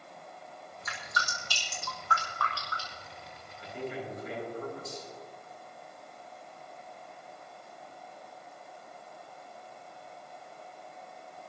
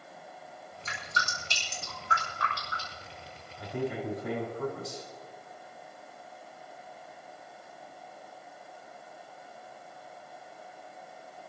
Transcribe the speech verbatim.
I think I can feign purpose.